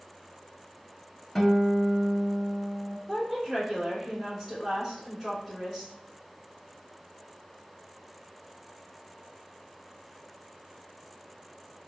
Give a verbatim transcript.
"They're a bit regular," he announced at last, and dropped the wrist.